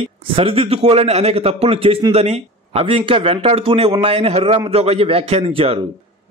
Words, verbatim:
సరిదిద్దుకోలేని అనేక తప్పులను చేసిందని, అవి ఇంకా వెంటాడుతూనే ఉన్నాయని హరిరామ జోగయ్య వ్యాఖ్యానించారు.